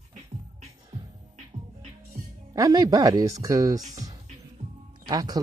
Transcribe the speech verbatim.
I may buy this because I collect